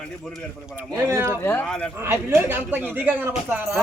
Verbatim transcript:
అంత ఇదిగా కనపడతారా?